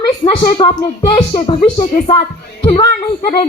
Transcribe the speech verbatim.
हम इस नशे को अपने देश के भविष्य के साथ खिलवाड़ नहीं करें।